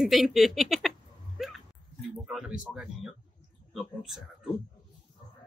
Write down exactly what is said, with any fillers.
entenderem. Que bom que ela já vem salgadinha, no ponto certo.